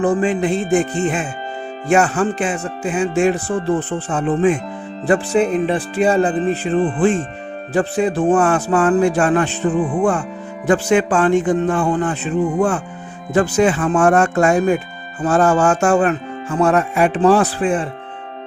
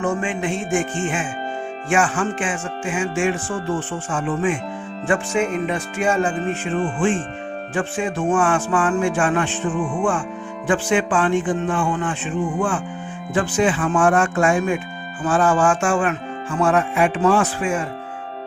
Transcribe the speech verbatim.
सालों में नहीं देखी है, या हम कह सकते हैं डेढ़ सौ दो सौ सालों में। जब से इंडस्ट्रियाँ लगनी शुरू हुई, जब से धुआं आसमान में जाना शुरू हुआ, जब से पानी गंदा होना शुरू हुआ, जब से हमारा क्लाइमेट, हमारा वातावरण, हमारा एटमॉस्फेयर